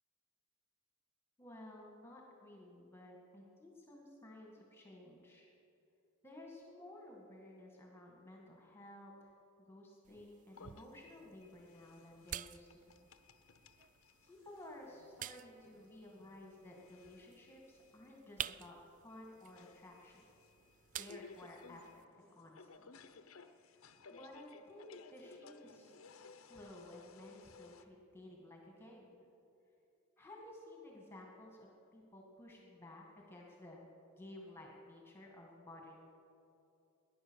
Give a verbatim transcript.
Well, not really, but I see some signs of change. There's more awareness around mental health, ghosting, and emotional labor now than there used to be. People are starting to realize that relationships aren't just about fun or attraction, they require effort and honesty. But I think the shift is slow and many still treat dating like a game. Have you seen examples of people pushing back against the game like nature of modern